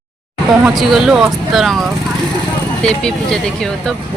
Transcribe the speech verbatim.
पहुँची गलु अस्तरंग देवी पूजा देखिए तो